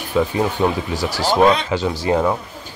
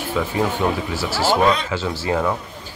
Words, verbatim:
شفافين وفيهم دوك لي زاكسيسوار، حاجه مزيانه.